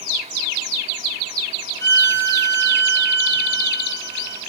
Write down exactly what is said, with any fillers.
(no speech)